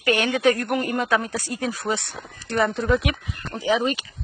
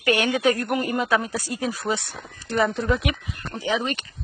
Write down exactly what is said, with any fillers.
beendete Übung immer damit das I den Fuß über ihm drüber gibt und er ruhig